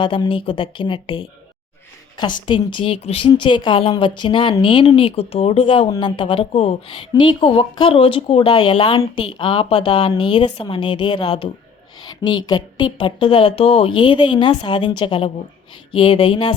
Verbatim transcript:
ఆశీర్వాదం నీకు దక్కినట్టే. కష్టించి కృషించే కాలం వచ్చినా నేను నీకు తోడుగా ఉన్నంత వరకు నీకు ఒక్కరోజు కూడా ఎలాంటి ఆపద నీరసం అనేదే రాదు. నీ గట్టి పట్టుదలతో ఏదైనా సాధించగలవు. ఏదైనా